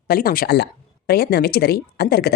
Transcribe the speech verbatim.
ಫಲಿತಾಂಶ ಅಲ್ಲ, ಪ್ರಯತ್ನ ಮೆಚ್ಚಿದರೆ ಅಂತರ್ಗತ